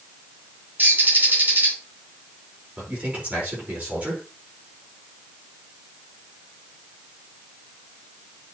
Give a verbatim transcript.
Don't you think it's nicer to be a soldier?